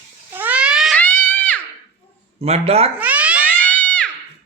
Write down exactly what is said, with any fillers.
My dog?